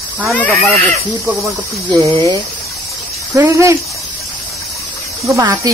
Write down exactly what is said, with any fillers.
Ano ka malah bersipo ka man kapije. Kaya kaya. Gumati.